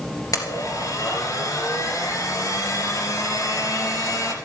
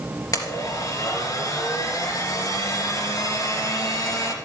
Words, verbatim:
(no speech)